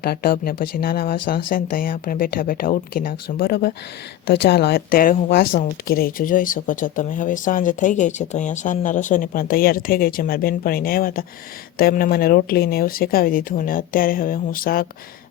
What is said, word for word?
Tub ને પછી નાના વાસણ છે ને તો અહીંયા આપણે બેઠા બેઠા ઉટકી નાખશું, બરાબર. તો ચાલો અત્યારે હું વાસણ ઉટકી રહી છું, જોઈ શકો છો તમે. હવે સાંજ થઈ ગઈ છે તો અહીંયા સાંજના રસોઈની પણ તૈયાર થઈ ગઈ છે. મારી બેનપણીને આવ્યા હતા તો એમને મને રોટલીને એવું શેકાવી દીધું અને અત્યારે હવે હું શાક